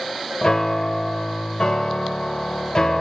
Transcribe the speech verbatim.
(no speech)